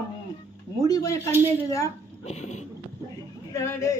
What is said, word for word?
முடி கொஞ்சம் கண்ணு இருக்குதா?